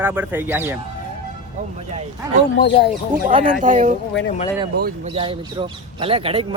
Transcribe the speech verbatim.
બરાબર થઈ ગયા છે એમ. બહુ મજા આવી બહુ મજા આવી ખૂબ આનંદ થયો. એને મળીને બહુ જ મજા આવી મિત્રો. ભલે ઘડીક